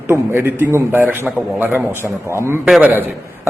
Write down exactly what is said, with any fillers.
ും എഡിറ്റിംഗും ഡയറക്ഷനൊക്കെ വളരെ മോശമാണ് കേട്ടോ. അമ്പേ പരാജയം.